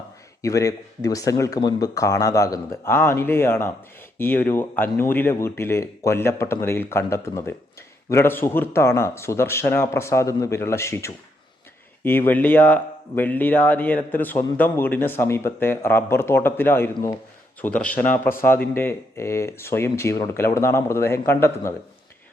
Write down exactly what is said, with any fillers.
ഇവരെ ദിവസങ്ങൾക്ക് മുൻപ് കാണാതാകുന്നത്. ആ അനിലയാണ് ഈ ഒരു അന്നൂരിലെ വീട്ടിൽ കൊല്ലപ്പെട്ട നിലയിൽ കണ്ടെത്തുന്നത്. ഇവരുടെ സുഹൃത്താണ് സുദർശന പ്രസാദ് എന്നു പേരുള്ള ഷിജു. ഈ വെള്ളിയ വെള്ളിരാനിയനത്തിന് സ്വന്തം വീടിന് സമീപത്തെ റബ്ബർ തോട്ടത്തിലായിരുന്നു സുദർശന പ്രസാദിൻ്റെ സ്വയം ജീവനൊടുക്കൽ. അവിടെ നിന്നാണ് മൃതദേഹം കണ്ടെത്തുന്നത്.